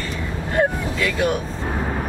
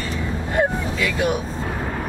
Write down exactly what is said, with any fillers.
Giggles.